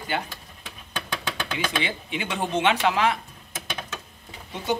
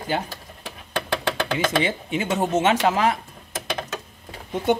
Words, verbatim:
ya. Ini sulit, ini berhubungan sama tutup